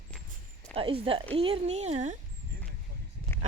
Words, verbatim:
Uh, is dat hier niet, hè?